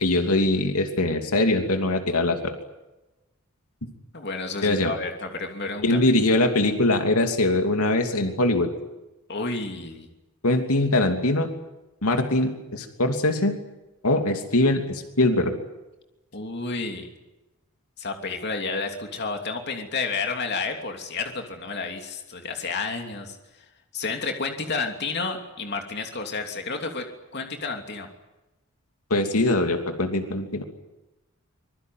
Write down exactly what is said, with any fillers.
que yo soy este, serio, entonces no voy a tirar la suerte. Bueno, socio, a Fíjese, ver, a ver, ¿quién pregúntame. dirigió la película Érase una vez en Hollywood? Uy, ¿Quentin Tarantino, Martin Scorsese o Steven Spielberg? uy. Esa película ya la he escuchado. Tengo pendiente de vérmela, eh, por cierto, pero no me la he visto ya hace años. Estoy entre Quentin Tarantino y Martin Scorsese. Creo que fue Quentin Tarantino. Pues sí, se dolió, fue Quentin Tarantino.